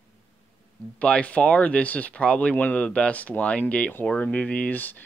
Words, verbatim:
by far, this is probably one of the best Lionsgate horror movies